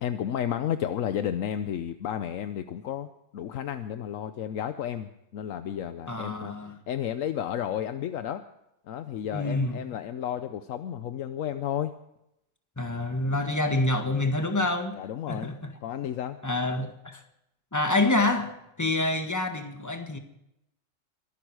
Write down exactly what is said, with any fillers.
Em cũng may mắn ở chỗ là gia đình em thì ba mẹ em thì cũng có đủ khả năng để mà lo cho em gái của em, nên là bây giờ là em À, em thì em lấy vợ rồi anh biết rồi đó. Đó thì giờ em em ừm, là em lo cho cuộc sống mà hôn nhân của em thôi. à, lo cho gia đình nhỏ của mình thôi đúng không? Dạ đúng rồi. Còn anh thì sao? À, à anh hả? Thì à, gia đình của anh thì